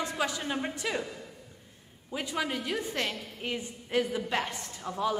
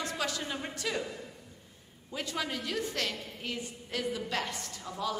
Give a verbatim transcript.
Question number two. Which one do you think is, is the best of all of